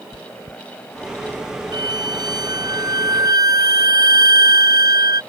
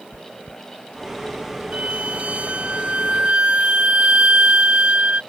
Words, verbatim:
(no speech)